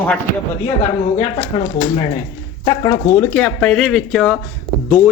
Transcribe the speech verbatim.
ਹਟ ਗਿਆ, ਵਧੀਆ ਗਰਮ ਹੋ ਗਿਆ। ਢੱਕਣ ਖੋਲ ਲੈਣਾ। ਢੱਕਣ ਖੋਲ ਕੇ ਆਪਾਂ ਇਹਦੇ ਵਿੱਚ ਦੋ